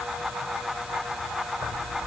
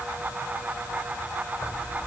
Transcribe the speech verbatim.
(no speech)